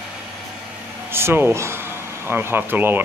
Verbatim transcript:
So I'll have to lower